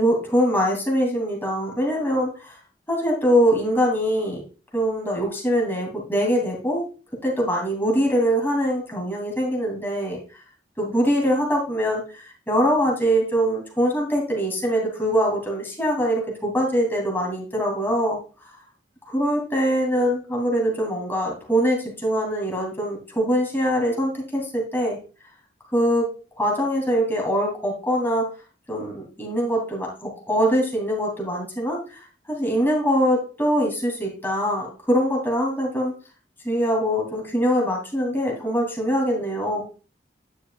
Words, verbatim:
조 좋은 말씀이십니다. 왜냐면 사실 또 인간이 좀 더 욕심을 내고 내게 되고 그때 또 많이 무리를 하는 경향이 생기는데 또 무리를 하다 보면 여러 가지 좀 좋은 선택들이 있음에도 불구하고 좀 시야가 이렇게 좁아질 때도 많이 있더라고요. 그럴 때는 아무래도 좀 뭔가 돈에 집중하는 이런 좀 좁은 시야를 선택했을 때 그 과정에서 이렇게 얻 얻거나 좀 있는 것도 많 얻 얻을 수 있는 것도 많지만 사실 잃는 것도 있을 수 있다. 그런 것들을 항상 좀 주의하고 좀 균형을 맞추는 게 정말 중요하겠네요.